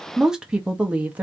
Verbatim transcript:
Most people believe the